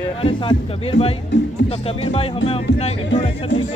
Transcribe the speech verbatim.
हमारे साथ कबीर भाई, तो कबीर भाई हमें अपना इंट्रोडक्शन दीजिए।